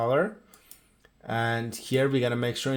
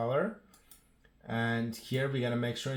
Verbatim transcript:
color. And here we're gonna make sure